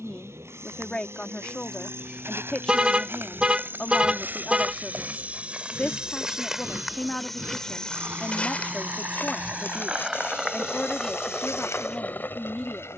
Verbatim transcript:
with a rake on her shoulder and a pitcher in her hand, along with the other servants. This passionate woman came out of the kitchen and met her with a torrent of abuse, and ordered her to give up the linen immediately.